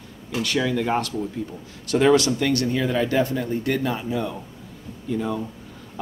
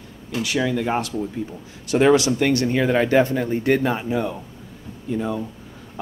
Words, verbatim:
in sharing the gospel with people. So there were some things in here that I definitely did not know, you know.